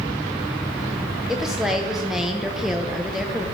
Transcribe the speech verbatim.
If a slave was maimed or killed under their